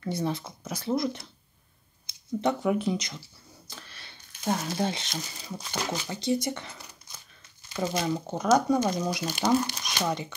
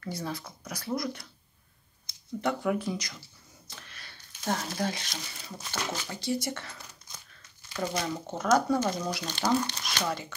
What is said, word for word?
Не знаю, сколько прослужит. Ну так вроде ничего. Так, дальше вот такой пакетик. Открываем аккуратно. Возможно, там шарик.